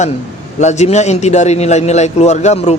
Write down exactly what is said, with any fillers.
Lazimnya inti dari nilai-nilai keluarga merupakan